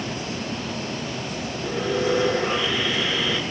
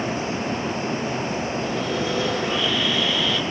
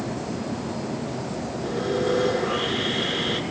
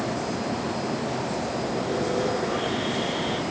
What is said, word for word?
(no speech)